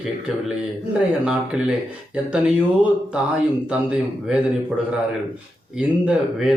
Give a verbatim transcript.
கேட்கவில்லையே. இன்றைய நாட்களிலே எத்தனையோ தாயும் தந்தையும் வேதனைப்படுகிறார்கள். இந்த வே